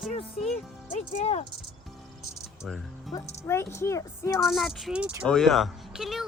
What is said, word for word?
you see? Right there. Where? Right here. See on that tree? Turn. Oh, yeah. Can you